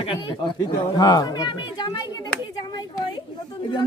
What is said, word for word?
হ্যাঁ